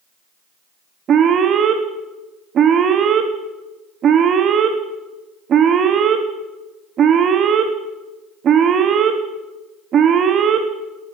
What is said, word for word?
(no speech)